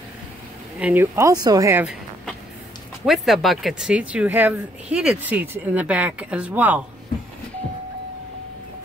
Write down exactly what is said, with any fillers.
And you also have, with the bucket seats, you have heated seats in the back as well.